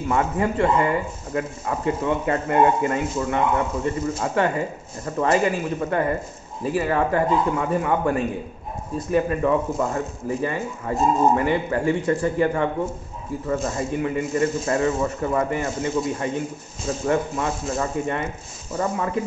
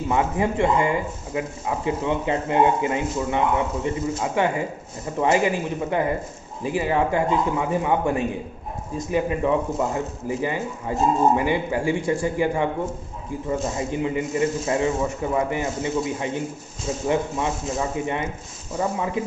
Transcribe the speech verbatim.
माध्यम जो है, अगर आपके टॉन्ग कैट में अगर केनाइन कोरोना का पॉजिटिव आता है, ऐसा तो आएगा नहीं मुझे पता है, लेकिन अगर आता है तो इसके माध्यम आप बनेंगे। इसलिए अपने डॉग को बाहर ले जाएं, हाइजीन को मैंने पहले भी चर्चा किया था आपको कि थोड़ा सा हाइजीन मेंटेन करें, तो पैर वॉश करवा दें, अपने को भी हाइजीन ग्लव्स मास्क लगा के जाएं। और आप मार्केट